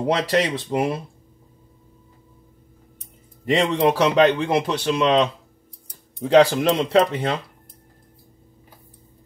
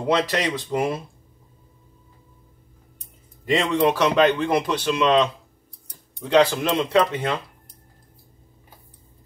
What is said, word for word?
one tablespoon. Then we're gonna come back. We're gonna put some. Uh, we got some lemon pepper here.